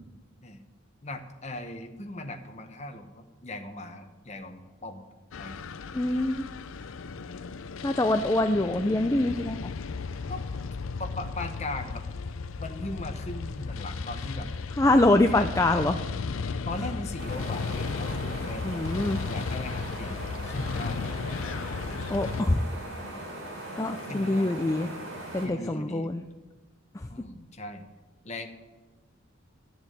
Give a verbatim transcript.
แหมหนักไอ้เพิ่งมาหนักประมาณห้าโลครับใหญ่กว่าหมาใหญ่กว่าปอมอะไรอย่างเงี้ยอืมน่าจะอ้วนๆอยู่เลี้ยงดีใช่ไหมคะก็ปปปานกลางครับมันเพิ่งมาขึ้นหลังๆตอนที่แบบห้าโลที่ปานกลางเหรอตอนแรกมันสี่โลกว่าเองครับอืมอยากให้อาหารกินโอ้ก็กินดีอยู่ดีเป็นเด็กสมบูรณ์ใช่แรง